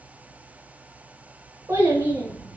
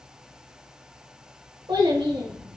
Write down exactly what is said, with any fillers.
Hola, mira.